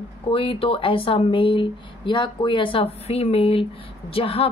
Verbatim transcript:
कोई तो ऐसा मेल या कोई ऐसा फीमेल जहाँ